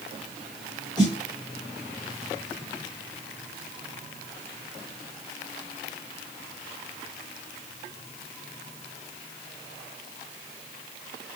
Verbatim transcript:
(no speech)